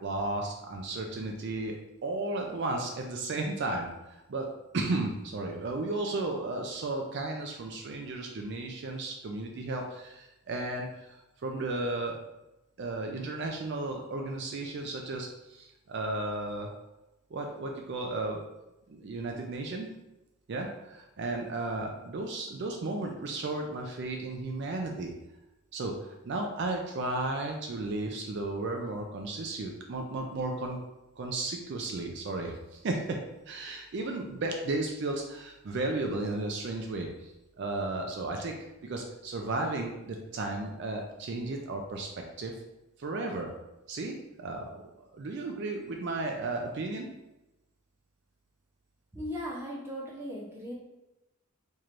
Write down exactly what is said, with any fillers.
loss, uncertainty, all at once at the same time. But sorry, uh, we also uh, saw kindness from strangers, donations, community help, and from the uh, international organizations such as uh, what what you call uh, United Nations, yeah, and uh, those those moments restored my faith in humanity. So now I try to live slower, more conscious, more, more, more con- consequently. Sorry, even bad days feels valuable in a strange way. Uh, so I think because surviving the time uh, changes our perspective forever. See, uh, do you agree with my uh, opinion? Yeah, I totally agree.